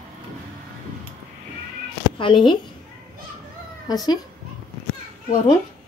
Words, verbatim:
आणि ही असे वरून